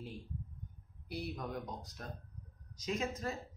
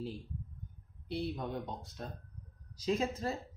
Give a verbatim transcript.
নেই এইভাবে বক্সটা, সেই ক্ষেত্রে